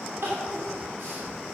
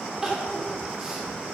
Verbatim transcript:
(no speech)